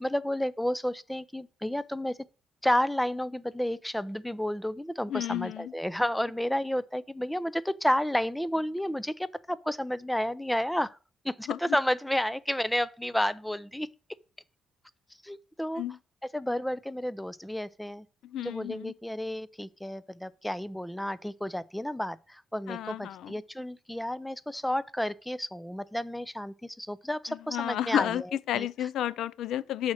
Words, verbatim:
मतलब वो लाइक वो सोचते हैं कि भैया तुम ऐसे चार लाइनों के बदले एक शब्द भी बोल दोगी ना तो हमको हुँ, समझ आ हुँ। जाएगा। और मेरा ये होता है कि भैया मुझे तो चार लाइनें ही बोलनी है, मुझे क्या पता आपको समझ में आया नहीं आया। मुझे तो समझ में आया कि मैंने अपनी बात बोल दी। तो हुँ, ऐसे भर भर के मेरे दोस्त भी ऐसे हैं जो हुँ, बोलेंगे हुँ। कि अरे ठीक है, मतलब क्या ही बोलना, ठीक हो जाती है ना बात। और मेरे को हाँ, बचती हाँ। है चुल कि यार मैं इसको सॉर्ट करके सोऊं, मतलब मैं शांति से सो, सब सबको समझ हाँ, में आ हाँ, गया है कि कि सारी चीज़ सॉर्ट आउट हो जाए तभी